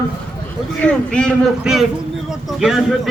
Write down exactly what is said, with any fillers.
বীর মুক্তি